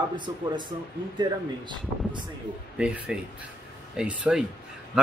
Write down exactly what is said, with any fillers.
Abre seu coração inteiramente do Senhor. Perfeito. É isso aí.